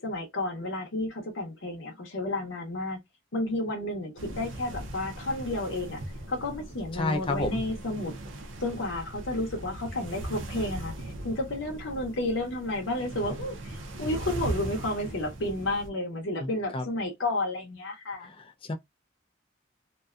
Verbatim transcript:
สมัยก่อนเวลาที่เขาจะแต่งเพลงเนี่ยเขาใช้เวลานานมากบางทีวันหนึ่งอะคิดได้แค่แบบว่าท่อนเดียวเองอะเขาก็มาเขียนโน้ตไว้ในสมุดจนกว่าเขาจะรู้สึกว่าเขาแต่งได้ครบเพลงอะค่ะถึงจะไปเริ่มทำดนตรีเริ่มทำอะไรบ้างเลยรู้สึกว่าอุ้ยคุณหมวกดูมีความเป็นศิลปินมากเลยเหมือนศิลอืมปินแบบครับสมัยก่อนอะไรอย่างเงี้ยค่ะใช่